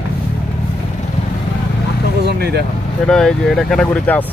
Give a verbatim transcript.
আপনাদের জন্যই দেখা এটা এই যে এটা ক্যাটাগরিতে আছে